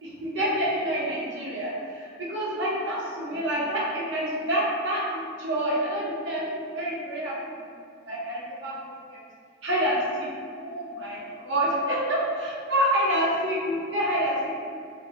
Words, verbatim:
Definitely not in Nigeria, because like that's to me like that event, that that joy. I know the day I feel very very happy with the like I remember playing games, hide and seek. Oh my god, that hide and seek, we play hide and seek.